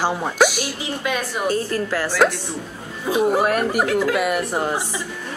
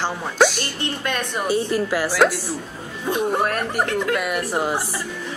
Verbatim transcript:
How much? eighteen pesos. eighteen pesos. twenty-two. twenty-two pesos.